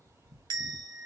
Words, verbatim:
(no speech)